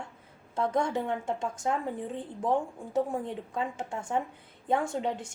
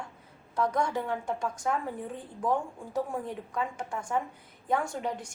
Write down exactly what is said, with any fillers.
Pagah dengan terpaksa menyuruh Ibol untuk menghidupkan petasan yang sudah disiapkan